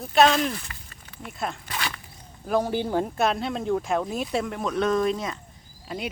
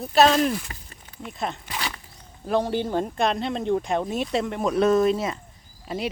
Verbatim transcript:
เหมือนกันนี่ค่ะลงดินเหมือนกันให้มันอยู่แถวนี้เต็มไปหมดเลยเนี่ยอันนี้